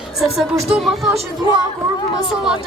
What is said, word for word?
sepse kushtu më thoshin mua kur unë më solla